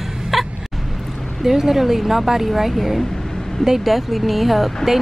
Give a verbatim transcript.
There's literally nobody right here. They definitely need help. They